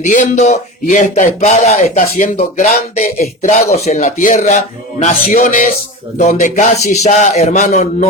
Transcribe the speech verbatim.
y esta espada está haciendo grandes estragos en la tierra, naciones donde casi ya, hermanos, no